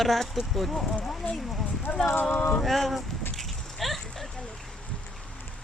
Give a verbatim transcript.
Rato po. Oo, malay mo. Hello. Hello.